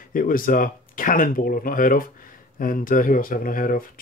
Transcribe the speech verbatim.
It was uh, Cannonball I've not heard of. And uh, who else haven't I heard of?